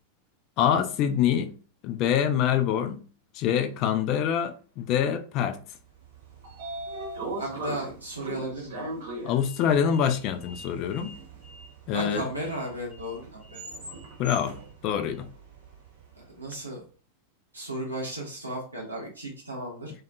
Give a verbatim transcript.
A. Sydney, B. Melbourne, C. Canberra, D. Perth. Bir daha soruyu alabilir miyim? Avustralya'nın başkentini soruyorum. Ha, Ee, Canberra abi, evet, doğru, Canberra. bravo. Doğruydu. Nasıl soru başları tuhaf geldi abi. iki iki tamamdır.